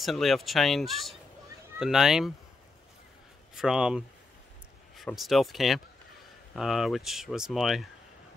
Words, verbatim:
Recently I've changed the name from from Stealth Camp, uh, which was my